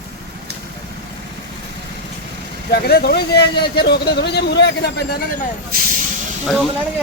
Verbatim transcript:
ਚੱਕਦੇ ਥੋੜੀ ਜੇ ਰੋਕਦੇ ਥੋੜੀ ਜੇ ਮੂਹਰੇ ਆ ਕੇ ਨਾ ਪੈਂਦਾ ਇਹਨਾਂ ਦੇ ਮੈਂ ਰੋਕ ਲੈਣਗੇ